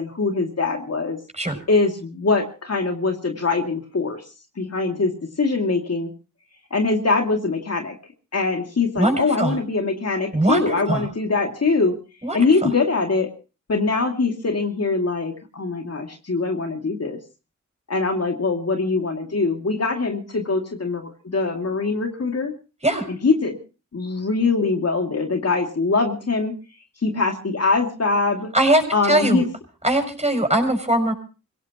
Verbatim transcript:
who his dad was Sure. is what kind of was the driving force behind his decision making. And his dad was a mechanic. And he's like, oh, I want to Wonderful. be a mechanic too. I want to Wonderful. do that too. And he's Wonderful. good at it. But now he's sitting here like, oh my gosh, do I want to do this? And I'm like, well, what do you want to do? We got him to go to the mar- the Marine recruiter, Yeah. and he did really well there. The guys loved him. He passed the ASVAB. I have to tell Um, you, he's I have to tell you, I'm a former